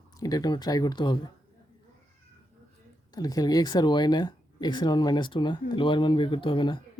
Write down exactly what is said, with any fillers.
এটা একটু ট্রাই করতে হবে। তাহলে খেয়াল এক্স আর ওয়াই না, এক্স এর মান মাইনাস টু না, তাহলে ওয়াই এর মান বের করতে হবে না।